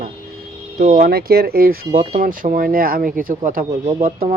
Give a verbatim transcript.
তো অনেকের এই বর্তমান সময় নিয়ে আমি কিছু কথা বলবো। বর্তমান